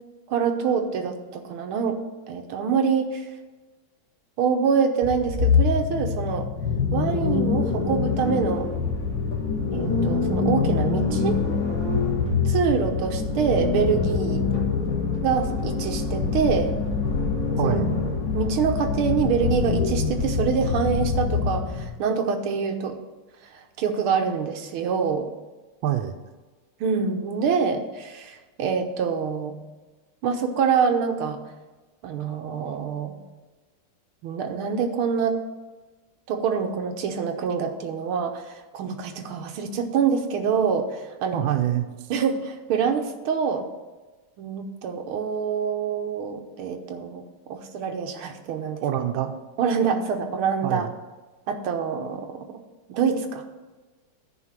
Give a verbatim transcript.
から通ってだったかな、なん、えーと、あんまり覚えてないんですけど、とりあえずそのワインを運ぶための、えーと、その大きな道、通路としてベルギーが位置してて、その道の過程にベルギーが位置してて、それで繁栄したとかなんとかっていうと記憶があるんですよ。はい。うん、で、えっと、まあそこからなんか、あのーな、なんでこんなところにこの小さな国がっていうのは、細かいとかは忘れちゃったんですけど、あの、はい。フランスと、うんと、おー、えっと、オーストラリアじゃなくて何ですか？オランダ。オランダ、そうだ、オランダ。はい。あと、ドイツか。